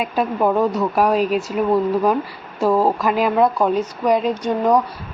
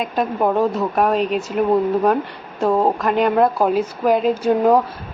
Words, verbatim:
একটা বড় ধোকা হয়ে গেছিলো বন্ধুগণ। তো ওখানে আমরা কলেজ স্কোয়ারের জন্য